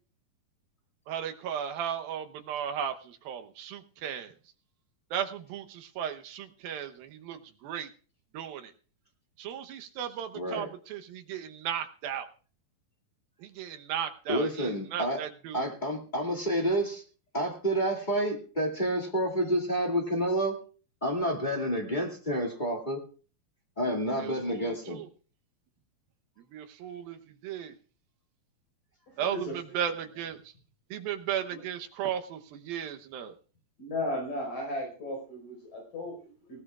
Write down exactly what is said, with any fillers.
how they call it, how uh, Bernard Hopkins called them, soup cans. That's what Boots is fighting, soup cans, and he looks great doing it. As soon as he step up in right. competition, he getting knocked out. He getting knocked out. Listen, knocked I, that dude. I, I'm, I'm going to say this. After that fight that Terrence Crawford just had with Canelo, I'm not betting against Terrence Crawford. I am not betting against him. You'd be a fool if you did. Elder been betting against, he been betting against Crawford for years now. Nah, nah, I had Crawford. Was, I told